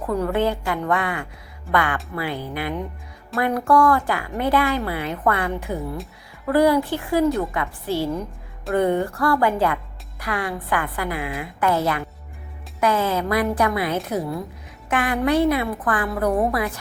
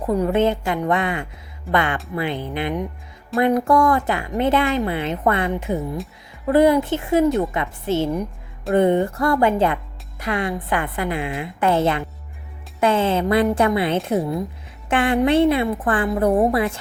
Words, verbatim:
คุณเรียกกันว่าบาปใหม่นั้นมันก็จะไม่ได้หมายความถึงเรื่องที่ขึ้นอยู่กับศีลหรือข้อบัญญัติทางศาสนาแต่อย่างแต่มันจะหมายถึงการไม่นำความรู้มา